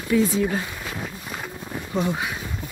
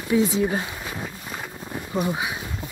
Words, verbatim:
paisible. Wow.